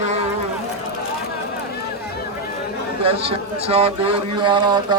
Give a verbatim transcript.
Saudi Arabia.